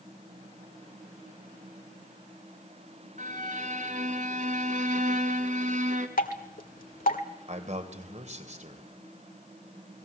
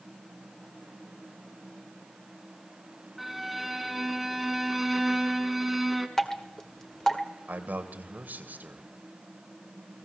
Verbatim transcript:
I bowed to her, sister.